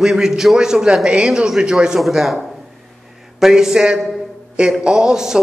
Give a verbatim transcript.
We rejoice over that. The angels rejoice over that. But he said, it also